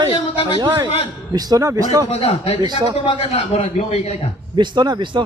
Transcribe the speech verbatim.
Ayan, bisto na, bisto. Bisto na, bisto.